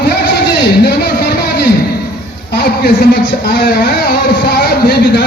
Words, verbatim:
अध्यक्ष जी निर्मल शर्मा जी आपके समक्ष आए हैं और शायद भी विधायक